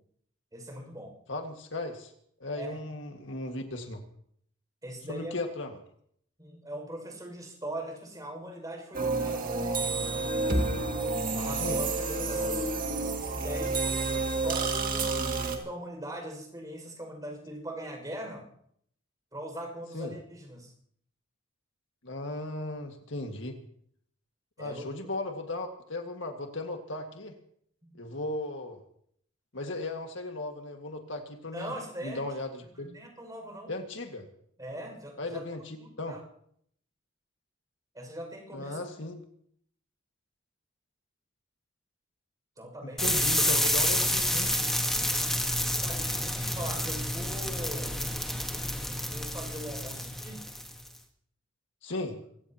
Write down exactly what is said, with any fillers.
Esse é muito bom. Fada dos Cais? É, eu É, não, não vi esse não. esse Sobre daí o que é é a trama? um, é um professor de história. É tipo assim, a humanidade foi dominada por uma raça poderosa. E aí ele conta sobre a história da humanidade, as experiências que a humanidade teve para ganhar guerra, para usar contra os Sim. alienígenas. Ah, entendi. É Ah, show de loucura. bola. Vou dar, até vou, mar- vou até anotar aqui. Eu vou. Mas é, é uma série nova, né? Eu vou anotar aqui para Não, mim essa daí me é dar uma olhada antiga, depois. nem é tão nova, É não. antiga. É, já, Ah, ele é já bem tem um antigo, tempo então. já. Essa já tem Ah, começo mesmo. sim. Então tá bem. Entendi. Então vou dar uma olhada aqui, sim. Cara, deixa eu te falar, eu vou, eu vou fazer o almoço aqui. Sim.